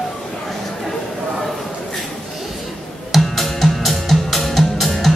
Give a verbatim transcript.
(no speech)